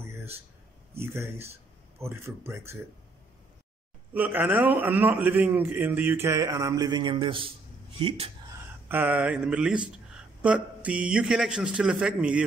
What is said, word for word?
is you guys voted for Brexit. Look, I know I'm not living in the U K and I'm living in this heat uh, in the Middle East, but the U K elections still affect me.